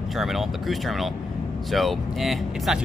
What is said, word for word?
terminal, the cruise terminal. So, eh, it's not too